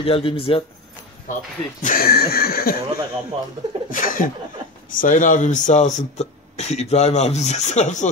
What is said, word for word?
Geldiğimiz yer. Tatlı ekşi. Orada kapandı. Sayın abimiz sağ olsun. İbrahim abimize selam